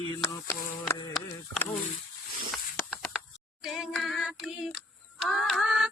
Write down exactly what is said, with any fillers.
নপৰে টেঙাতি